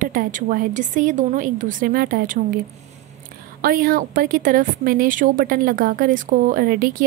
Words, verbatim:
Attach हुआ है, जिससे ये दोनों एक दूसरे में अटैच होंगे। और यहाँ ऊपर की तरफ मैंने शो बटन लगाकर इसको रेडी किया